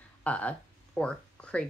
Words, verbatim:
uh, or create